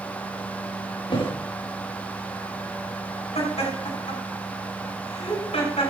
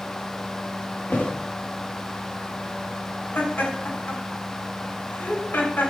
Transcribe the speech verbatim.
Ha ha ha ha.